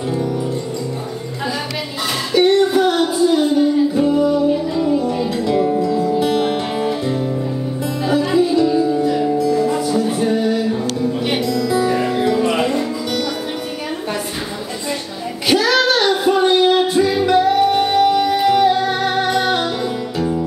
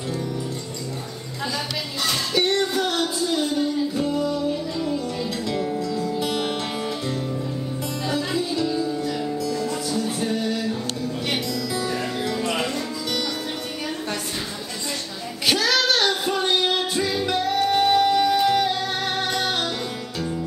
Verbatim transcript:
If I didn't go, I couldn't today. California dreaming.